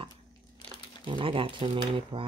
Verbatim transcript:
And I got too many problems.